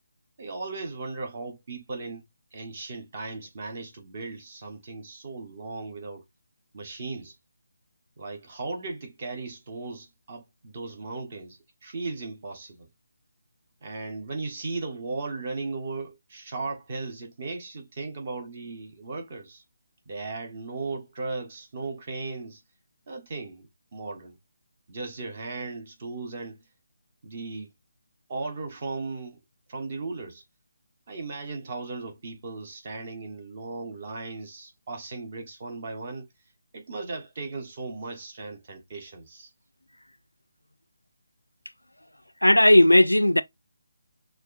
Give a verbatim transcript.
I always wonder how people in ancient times managed to build something so long without machines. Like, how did they carry stones up those mountains? It feels impossible. And when you see the wall running over sharp hills, it makes you think about the workers. They had no trucks, no cranes, nothing modern. Just their hands, tools, and the order from from the rulers. I imagine thousands of people standing in long lines, passing bricks one by one. It must have taken so much strength and patience. And I imagine that